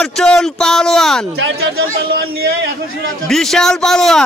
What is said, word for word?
চারজন পালোয়ান বিশাল পালোয়ান।